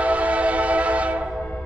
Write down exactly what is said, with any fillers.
(no speech)